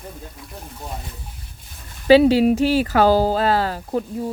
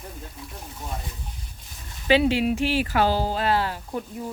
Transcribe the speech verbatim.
เป็นดินที่เขาขุดอยู่